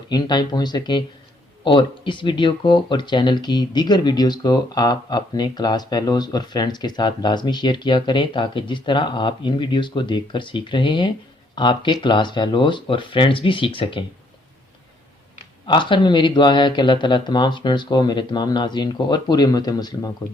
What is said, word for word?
In time पहुंच सकें और इस वीडियो को और चैनल की दीगर वीडियोस को आप अपने क्लास फेलोज़ और फ्रेंड्स के साथ लाजमी शेयर किया करें, ताकि जिस तरह आप इन वीडियोस को देखकर सीख रहे हैं आपके क्लास फेलोज़ और फ्रेंड्स भी सीख सकें। आखिर में मेरी दुआ है कि अल्लाह ताला तमाम स्टूडेंट्स को, मेरे तमाम नाज़रीन को और पूरे उम्मत मुस्लिमा को